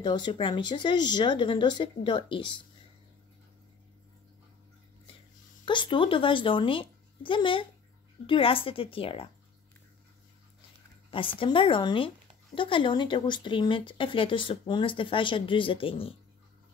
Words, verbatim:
doce pra mí je devendoce do is. Kështu do vazhdoni dhe me dy rastet e tjera. Pasi të mbaroni, do kaloni të kushtrimet e fletës së punës të faqja dyzet e një.